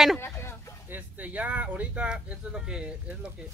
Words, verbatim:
Bueno. Este, ya ahorita esto es lo que es lo que